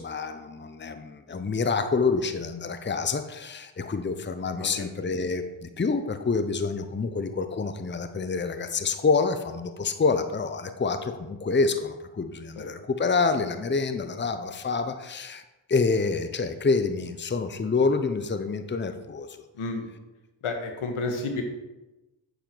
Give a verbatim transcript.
Ma non è è un miracolo riuscire ad andare a casa e quindi devo fermarmi Okay. sempre di più, per cui ho bisogno comunque di qualcuno che mi vada a prendere i ragazzi a scuola, che fanno dopo scuola, però alle quattro comunque escono, per cui bisogna andare a recuperarli, la merenda, la rava, la fava. E cioè credimi, sono sull'orlo di un esaurimento nervoso. Mh. Beh, è comprensibi